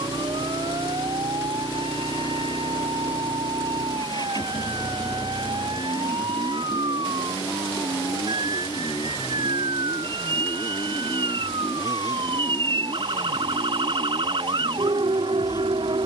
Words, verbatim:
(no speech)